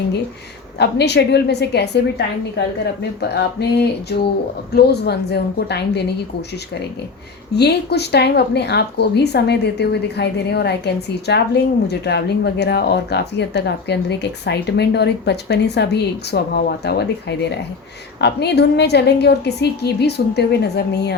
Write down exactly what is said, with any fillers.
अपने शेड्यूल में से कैसे भी टाइम निकाल कर अपने अपने जो क्लोज वंस हैं उनको टाइम देने की कोशिश करेंगे। ये कुछ टाइम अपने आप को भी समय देते हुए दिखाई दे रहे हैं। और आई कैन सी ट्रैवलिंग, मुझे ट्रैवलिंग वगैरह और काफ़ी हद तक आपके अंदर एक एक्साइटमेंट और एक बचपने सा भी एक स्वभाव आता हुआ दिखाई दे रहा है। अपनी धुन में चलेंगे और किसी की भी सुनते हुए नज़र नहीं आ